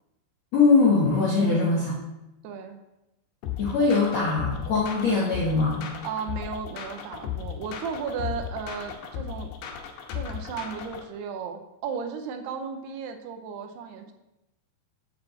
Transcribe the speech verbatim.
嗯，我确实这么想。对。你会有打光电类的吗？啊，没有没有打过，我做过的呃这种这种项目就只有哦，我之前高中毕业做过双眼皮。